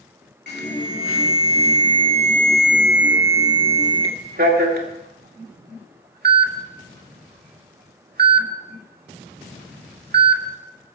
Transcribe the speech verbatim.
Traffic.